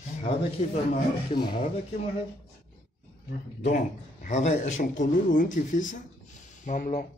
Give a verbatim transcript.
هذا كيف ما كيما هذا كيما هذا. دونك هذا اش نقولوا له انت فيسا؟ ماملون.